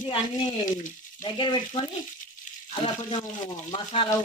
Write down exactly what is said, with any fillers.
అన్నీ దగ్గర పెట్టుకొని అలా కొంచెం మసాలా